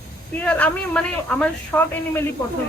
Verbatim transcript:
বিড়াল আমি মানে আমার সব অ্যানিমেলই পছন্দ।